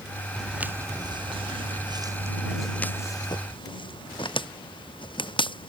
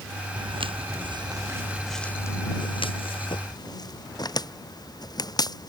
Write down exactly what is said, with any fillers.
(no speech)